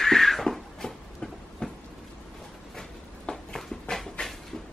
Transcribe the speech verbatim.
(no speech)